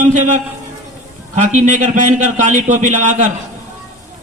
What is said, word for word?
सेवक खाकी नेकर पहनकर काली टोपी लगाकर